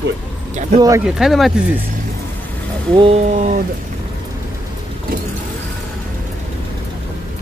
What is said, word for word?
Yo'q aka, qani Matizingiz? O